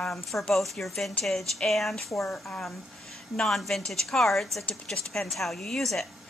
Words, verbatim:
um, for both your vintage and for um, non-vintage cards. It just depends how you use it.